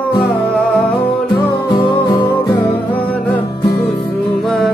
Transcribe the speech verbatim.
(no speech)